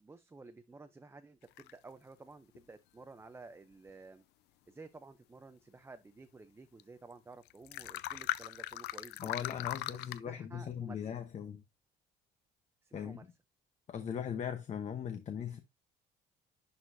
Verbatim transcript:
بص، هو اللي بيتمرن سباحه عادي انت بتبدا اول حاجه طبعا بتبدا تتمرن على ال- ازاي طبعا تتمرن سباحه بايديك ورجليك، وازاي طبعا تعرف تعوم، وكل الكلام ده كله كويس اه جدا. لا، انا قصدي قصدي الواحد سباحه مثلا ممارسه، بيعرف يعوم. سباحه فاهم؟ ممارسه. قصدي الواحد بيعرف يعوم من التمرين.